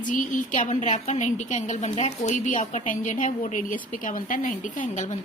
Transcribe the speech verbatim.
जी ई क्या बन रहा है आपका नाइन्टी का एंगल बन रहा है। कोई भी आपका टेंजेंट है वो रेडियस पे क्या बनता है नाइन्टी का एंगल बनता है।